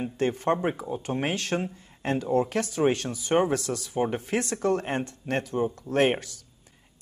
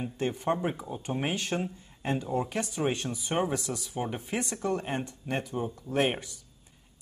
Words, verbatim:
the fabric automation and orchestration services for the physical and network layers.